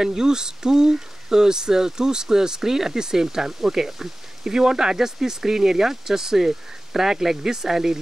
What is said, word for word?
and use two uh, two screen at the same time. Okay, if you want to adjust the screen area, just uh, drag like this and it